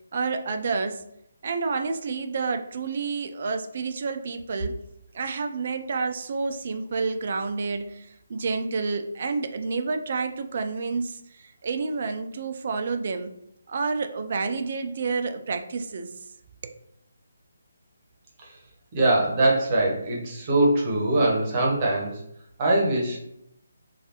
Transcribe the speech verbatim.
or others. And honestly, the truly uh, spiritual people I have met are so simple, grounded, gentle, and never try to convince anyone to follow them or validate their practices. Yeah, that's right. It's so true. And sometimes I wish